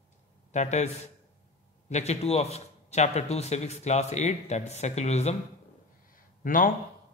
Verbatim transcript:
That is lecture two of chapter two, civics, class eight, that is secularism. Now